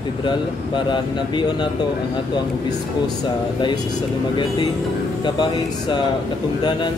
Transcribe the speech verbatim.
Federal para hinabion nato ang ato ang obispo sa Diocese sa Dumaguete kabahin sa katungdanan